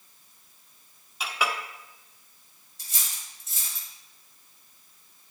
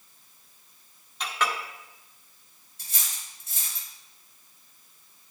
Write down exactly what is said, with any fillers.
(no speech)